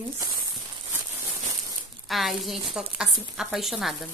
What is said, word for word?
Ai, gente, tô assim, apaixonada.